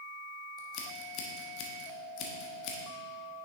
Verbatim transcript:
(no speech)